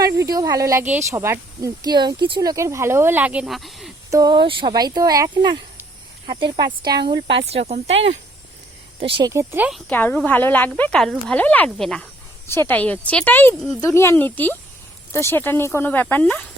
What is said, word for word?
আমার ভিডিও ভালো লাগে, সবার কিছু লোকের ভালোও লাগে না, তো সবাই তো এক না, হাতের পাঁচটা আঙুল পাঁচ রকম, তাই না? তো সেক্ষেত্রে কারুর ভালো লাগবে, কারুর ভালো লাগবে না, সেটাই হচ্ছে, এটাই দুনিয়ার নীতি। তো সেটা নিয়ে কোনো ব্যাপার না।